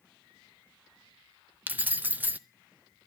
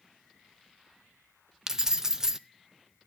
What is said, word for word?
(no speech)